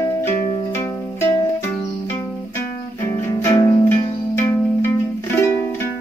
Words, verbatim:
(no speech)